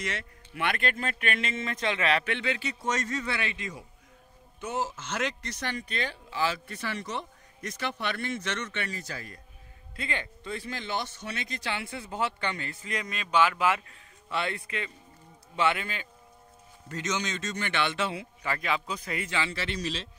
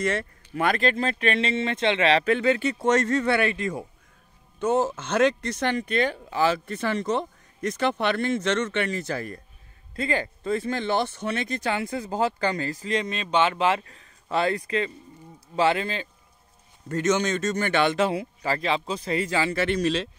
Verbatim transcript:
ये मार्केट में ट्रेंडिंग में चल रहा है। एप्पल बेर की कोई भी वैरायटी हो तो हर एक किसान के आ, किसान को इसका फार्मिंग ज़रूर करनी चाहिए, ठीक है। तो इसमें लॉस होने की चांसेस बहुत कम है, इसलिए मैं बार बार आ, इसके बारे में वीडियो में यूट्यूब में डालता हूँ ताकि आपको सही जानकारी मिले।